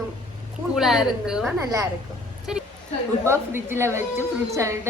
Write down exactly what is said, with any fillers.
கூலா இருக்கு, நல்லா இருக்கும். சரி, இப்போ ஃப்ரிட்ஜில் வச்சு ஃப்ரூட்ஸ் சாலட்